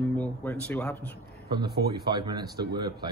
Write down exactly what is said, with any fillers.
And we'll wait and see what happens. From the forty-five minutes that we're playing,